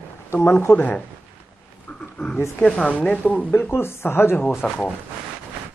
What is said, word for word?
तो मन खुद है जिसके सामने तुम बिल्कुल सहज हो सको।